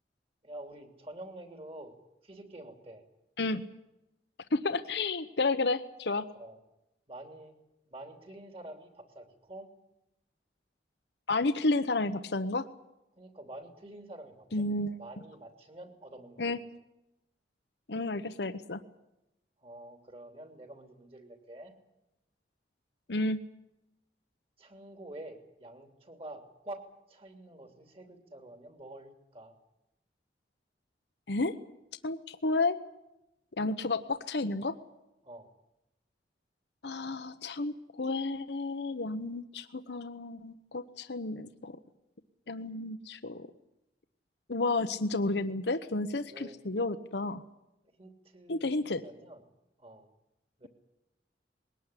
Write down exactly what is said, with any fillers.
야, 우리 저녁 내기로 퀴즈 게임 어때? 응, 그래, 그래. 좋아. 어, 많이, 많이 틀린 사람이 밥 사기 콜? 많이 틀린 사람이 밥 사는 거? 그러니까 많이 틀린 사람이 밥 사기. 음, 많이 맞추면 얻어먹는 응, 거지. 응, 알겠어, 알겠어. 어, 그러면 내가 먼저 문제를 낼게. 음, 창고에 양초가 꽉 차 있는 것을 세 글자로 하면 뭘까? 에? 창고에 양초가 꽉 차 있는 거? 어, 아, 창고에 양초가 꽉 차 있는 거. 양초. 와, 진짜 모르겠는데? 넌 센스 퀴즈 왜 되게 어렵다. 힌트 힌트, 힌트. 주자면, 어, 왜?